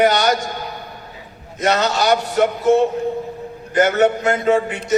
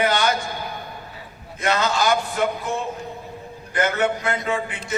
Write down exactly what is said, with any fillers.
आज यहाँ आप सबको डेवलपमेंट और डिटेल